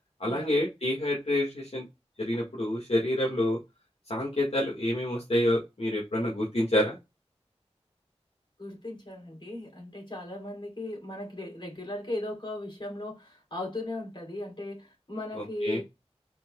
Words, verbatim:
అలాగే డీహైడ్రేషేషన్ జరిగినప్పుడు శరీరంలో సాంకేతాలు ఏమేమి వస్తాయో మీరెప్పుడన్నా గుర్తించారా? గుర్తించానండి. అంటే చాలా మందికి మనకి రె రెగ్యులర్‌గా ఏదో ఒక విషయంలో అవుతూనే ఉంటది. అంటే మనకి ఓకే.